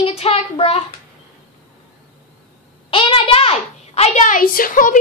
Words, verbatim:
attack, bruh. And I died. I died. So